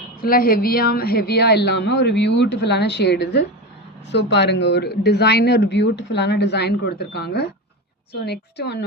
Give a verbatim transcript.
ஃபுல்லாக ஹெவியாக ஹெவியாக இல்லாமல் ஒரு பியூட்டிஃபுல்லான ஷேட் இது. ஸோ பாருங்கள், ஒரு டிசைனர் பியூட்டிஃபுல்லான டிசைன் கொடுத்துருக்காங்க. So next one